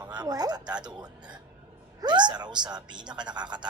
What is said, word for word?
mga matatanda doon na isa raw sa pinaka nakakatakot